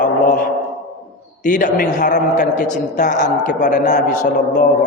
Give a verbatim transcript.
Allah tidak mengharamkan kecintaan kepada Nabi sallallahu